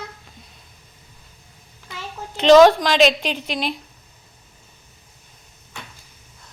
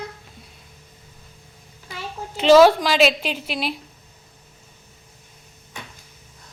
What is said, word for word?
Close ಮಾಡಿ ಎತ್ತಿಡ್ತೀನಿ.